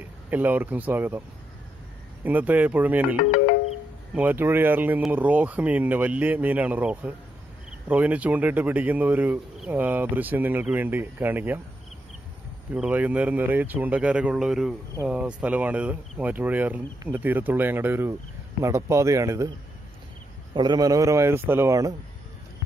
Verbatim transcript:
എല്ലാവർക്കും സ്വാഗതം. ഇന്നത്തെ പുഴമീനിൽ മൂവാറ്റുപുഴയാറിൽ നിന്നും റോഹ് മീനിന്, വലിയ മീനാണ് റോഹ്. റോഹിനെ ചൂണ്ടയിട്ട് പിടിക്കുന്ന ഒരു ദൃശ്യം നിങ്ങൾക്ക് വേണ്ടി കാണിക്കാം. ഇവിടെ വൈകുന്നേരം നിറയെ ചൂണ്ടക്കാരൊക്കെ ഉള്ള ഒരു സ്ഥലമാണിത്. മൂവാറ്റുപുഴയാറിൻ്റെ തീരത്തുള്ള ഞങ്ങളുടെ ഒരു നടപ്പാതയാണിത്. വളരെ മനോഹരമായൊരു സ്ഥലമാണ്.